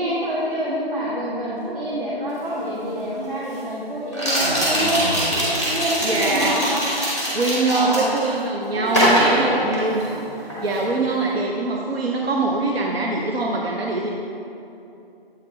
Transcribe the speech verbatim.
Em thôi kêu nhưng mà gần gần Phúc Yên để con có một địa chỉ để hôm nay thì gần Phúc Yên. Dạ. Quy Nhơn với Phú Yên gần nhau. Dạ Quy Nhơn là đẹp nhưng mà Phú Yên nó có một cái gành đá đĩa thôi, mà gành đá đĩa thì